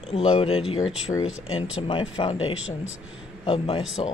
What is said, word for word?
loaded your truth into my foundations of my soul.